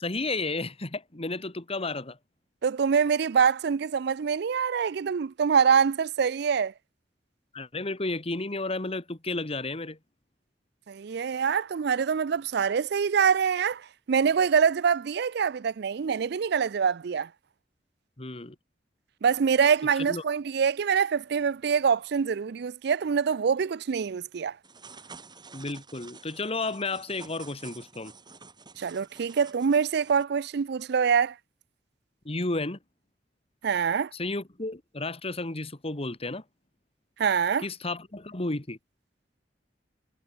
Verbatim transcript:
सही है ये। मैंने तो तुक्का मारा था। तो तुम्हें मेरी बात सुन के समझ में नहीं आ रहा है कि तुम तुम्हारा आंसर सही है? अरे मेरे को यकीन ही नहीं हो रहा है, मतलब तुक्के लग जा रहे हैं मेरे। सही है यार, तुम्हारे तो मतलब सारे सही जा रहे हैं यार। मैंने कोई गलत जवाब दिया है क्या अभी तक? नहीं, मैंने भी नहीं गलत जवाब दिया। हम्म। बस मेरा एक तो माइनस चलो। पॉइंट ये है कि मैंने फिफ्टी फिफ्टी एक ऑप्शन जरूर यूज किया, तुमने तो वो भी कुछ नहीं यूज किया। बिल्कुल, तो चलो अब मैं आपसे एक और क्वेश्चन पूछता हूँ। चलो ठीक है, तुम मेरे से एक और क्वेश्चन पूछ लो यार। यूएन, हाँ। संयुक्त राष्ट्र संघ जिसको बोलते हैं ना, हाँ। की स्थापना कब हुई थी?